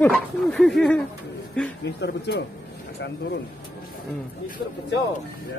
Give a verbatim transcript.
Mister Bejo akan turun. Hmm. Mister Bejo. Ya.